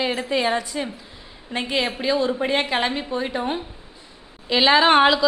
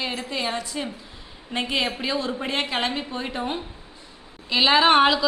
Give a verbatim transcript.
எடுத்து இழைச்சி இன்றைக்கி எப்படியோ உருப்படியாக கிளம்பி போயிட்டோம். எல்லாரும் ஆளுக்கு